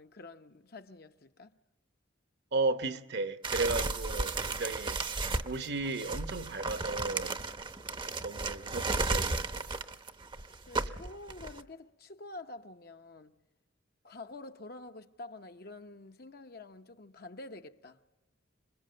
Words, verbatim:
그런 사진이었을까? 어 비슷해. 그래가지고 굉장히 옷이 엄청 밝아서 너무 무섭더라고요. 그런 거를 계속 추구하다 보면 과거로 돌아가고 싶다거나 이런 생각이랑은 조금 반대되겠다.